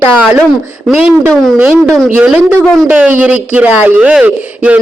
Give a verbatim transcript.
விட்டாலும் மீண்டும் மீண்டும் எழுந்து கொண்டே இருக்கிறாயே.